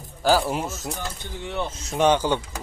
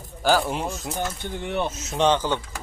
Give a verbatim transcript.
Ha, uni shunaqa qilib